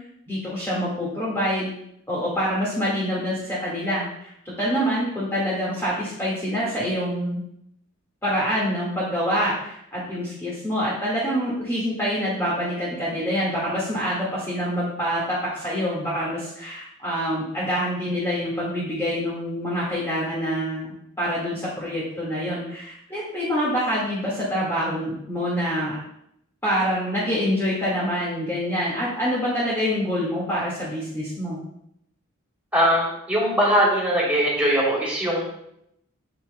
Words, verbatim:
dito ko siya mapo-provide, oo, para mas malinaw na sa kanila. Tutal naman kung talagang satisfied sila sa iyong paraan ng paggawa at yung skills mo at talagang hihintayin at babalikan ka nila yan. Baka mas maaga pa silang magpatatak sa'yo, baka mas um, agahan din nila yung pagbibigay ng mga kailangan na para dun sa proyekto na yon. May, may mga bahagi ba sa trabaho mo na parang nag-i-enjoy ka naman, ganyan? At ano ba talaga yung goal mo para sa business mo? Ah, yung bahagi na nag enjoy ako is yung